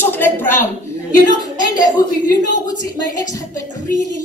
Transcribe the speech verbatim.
chocolate brown. You know, and uh, you know what's it? My ex-husband really